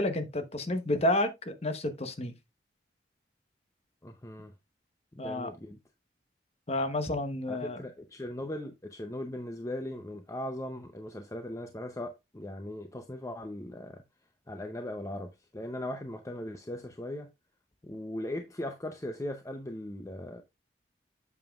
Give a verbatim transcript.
لك انت التصنيف بتاعك نفس التصنيف. اها ف... جامد جدا. فمثلا على فكرة تشيرنوبل تشيرنوبل بالنسبة لي من أعظم المسلسلات اللي أنا سمعتها، سواء يعني تصنيفه على ال- على الأجنبي أو العربي، لأن أنا واحد مهتم بالسياسة شوية، ولقيت في أفكار سياسية في قلب ال-